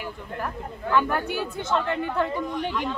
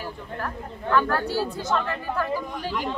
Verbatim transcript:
আয়োজনটা আমরা চেয়েছি সরকার নির্ধারিত মূল্যে ডিম